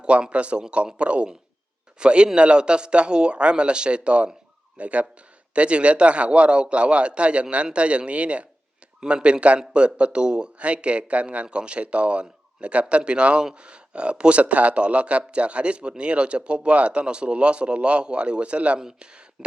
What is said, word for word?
ความประสงค์ของพระองค์ฟะอินนะเราตัฟตะฮูอามัลชัยฏอนนะครับแต่จริงแล้วถ้าหากว่าเรากล่าวว่าถ้าอย่างนั้นถ้าอย่างนี้เนี่ยมันเป็นการเปิดประตูให้แก่การงานของชัยฏอนนะครับท่านพี่น้องผู้ศรัทธาต่ออัลเลาะห์ครับจากหะดีษบทนี้เราจะพบว่าท่านรอซูลุลลอฮ์ ศ็อลลัลลอฮุอะลัยฮิวะซัลลัม